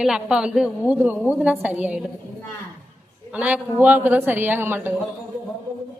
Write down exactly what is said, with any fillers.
இல்லை அப்பா வந்து ஊதுவேன், ஊதுனா சரியாயிடுது. ஆனால் பூவாவுக்கு தான் சரியாக மாட்டேங்குது.